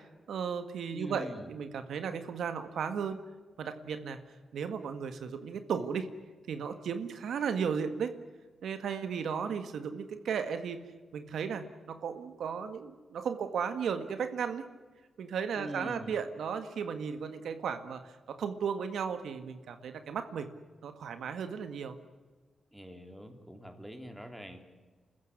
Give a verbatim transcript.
Ờ, thì như vậy thì Ừm, mình cảm thấy là cái không gian nó cũng thoáng hơn, và đặc biệt nà nếu mà mọi người sử dụng những cái tủ đi, thì nó chiếm khá là nhiều diện tích. Ê, thay vì đó thì sử dụng những cái kệ thì mình thấy nà nó cũng có những nó không có quá nhiều những cái vách ngăn ấy. Mình thấy nà khá là ừm, tiện, đó, khi mà nhìn qua những cái khoảng mà nó thông tuông với nhau thì mình cảm thấy là cái mắt mình nó thoải mái hơn rất là nhiều. hiểu, cũng hợp lý nha, rõ ràng.